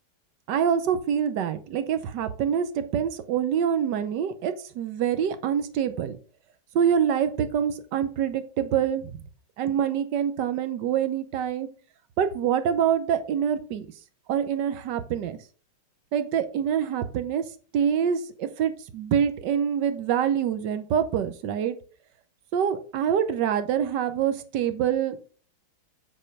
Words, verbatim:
I also feel that, like, if happiness depends only on money, it's very unstable. So your life becomes unpredictable, and money can come and go anytime. But what about the inner peace or inner happiness? Like, the inner happiness stays if it's built in with values and purpose, right? So I would rather have a stable